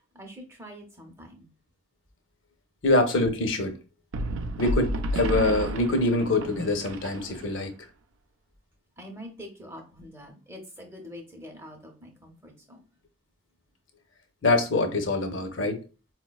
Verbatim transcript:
I should try it sometime. You absolutely should. We could ever we could even go together sometimes if you like. I might take you up on that. It's a good way to get out of my comfort zone. That's what it's all about, right?